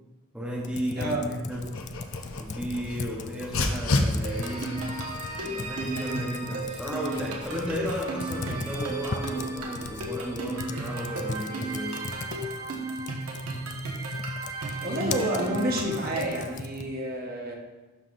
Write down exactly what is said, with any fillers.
Come di camminare, di sarà una contenta, per me era abbastanza fuori un po' di non invece i Marea di